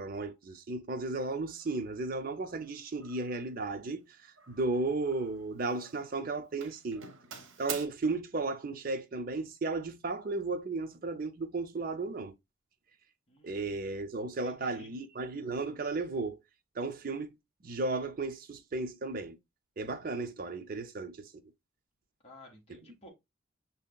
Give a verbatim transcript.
paranoicos, assim, então às vezes ela alucina, às vezes ela não consegue distinguir a realidade do, da alucinação que ela tem, assim. Então o filme te coloca em xeque também se ela de fato levou a criança para dentro do consulado ou não. É, ou se ela tá ali imaginando que ela levou. Então o filme joga com esse suspense também. É bacana a história, é interessante, assim. Cara, entendi. Pô,